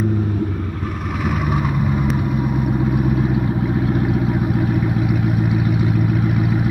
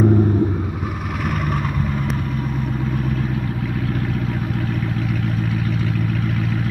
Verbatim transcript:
(no speech)